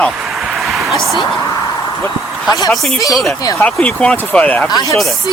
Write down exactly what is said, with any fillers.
I've seen it. What? How, how can you show that? Him. How can you quantify that? How can I you show that?